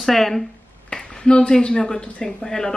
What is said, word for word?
Sen, någonting som jag har gått och tänkt på hela dagen